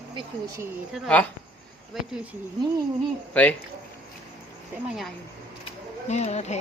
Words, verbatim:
ไปถือฉี่เท่าไหร่ไปถือฉี่นี่นี่ไปเสมาใหญ่นี่แถ